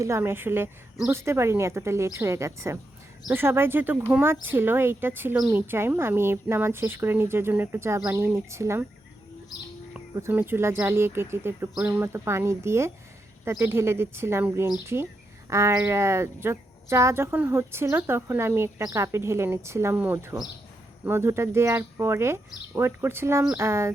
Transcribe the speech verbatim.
ছিল, আমি আসলে বুঝতে পারিনি এতটা লেট হয়ে গেছে। তো সবাই যেহেতু ঘুমাচ্ছিল, এইটা ছিল মি টাইম। আমি নামাজ শেষ করে নিজের জন্য একটু চা বানিয়ে নিচ্ছিলাম। প্রথমে চুলা জ্বালিয়ে কেটলিতে একটু পরিমাণ মতো পানি দিয়ে তাতে ঢেলে দিচ্ছিলাম গ্রিন টি। আর চা যখন হচ্ছিল তখন আমি একটা কাপে ঢেলে নিচ্ছিলাম মধু। মধুটা দেওয়ার পরে ওয়েট করছিলাম